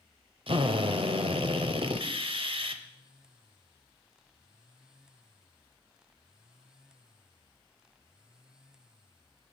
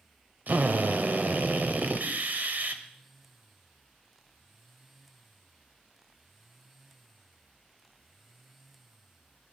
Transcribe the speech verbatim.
(no speech)